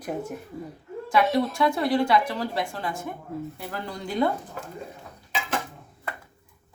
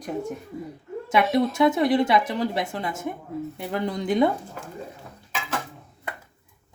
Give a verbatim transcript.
আচ্ছা আছে চারটে উচ্ছা আছে ওই জন্য চার চামচ বেসন আছে। এবার নুন দিল,